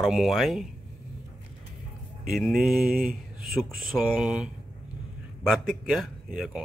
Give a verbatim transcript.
Romuai. Ini suksong batik ya, ya kalau